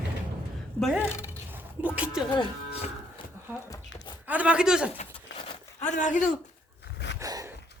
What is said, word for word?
भैया bu gidecek kadar. Hadi bak gidiyorsun. Hadi bak gidiyorsun.